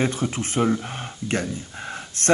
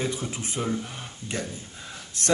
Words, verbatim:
être tout seul gagne.